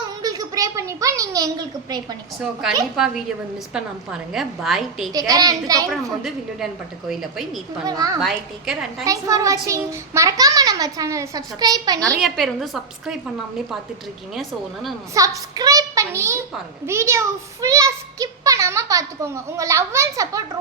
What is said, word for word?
உங்களுக்கு ப்ரே பண்ணிப்போம், நீங்க எங்களுக்கு ப்ரே பண்ணிக்கோங்க. சோ கண்டிப்பா வீடியோ வந்து மிஸ் பண்ணாம பாருங்க. By, take care. இதுக்கு அப்புறம் நம்ம வந்து வில்லுடன் கோயில்ல போய் மீட் பண்ணலாம். By, take care and thanks for watching. மறக்காம நம்ம சேனலை சப்ஸ்கிரைப் பண்ணி நிறைய பேர் வந்து சப்ஸ்கிரைப் பண்ணாமலே பார்த்துட்டு இருக்கீங்க. சோ ஒண்ணு சப்ஸ்கிரைப் பண்ணி பாருங்க. வீடியோ ஃபுல்லா ஸ்கிப் பண்ணாம பாத்துக்கோங்க. உங்க லவ் அண்ட் சப்போர்ட்